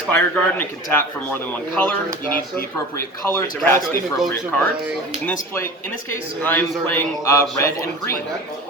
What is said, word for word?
Fire Garden, it can tap for more than one color. You need the appropriate color to cast the appropriate card. In this play, in this case, I'm playing uh, red and green.